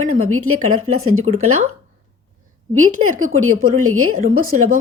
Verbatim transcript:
நம்ம வீட்டிலே கலர்ஃபுல்லாக செஞ்சு கொடுக்கலாம். வீட்டில் இருக்கக்கூடிய பொருளையே ரொம்ப சுலபம்